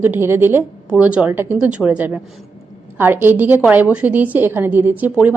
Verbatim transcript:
কিন্তু ঢেলে দিলে পুরো জলটা কিন্তু ঝরে যাবে। আর এইদিকে কড়াই বসিয়ে দিয়েছি, এখানে দিয়ে দিচ্ছি পরিমাণ